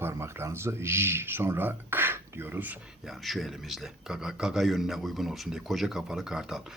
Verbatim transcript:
parmaklarınızı j, sonra k diyoruz. Yani şu elimizle gaga, gaga yönüne uygun olsun diye koca kafalı kartal.